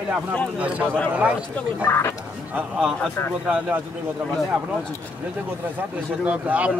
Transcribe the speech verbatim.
आफ्नो आफ्नो गोत्र गोत्र भन्ने आफ्नो जुन चाहिँ गोत्र छ